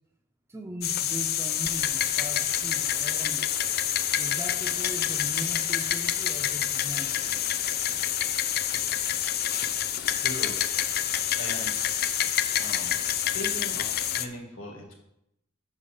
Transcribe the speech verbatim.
tools based on needs are key. I wonder, is that requires a human creativity or just natural? True. And um, speaking of meaningful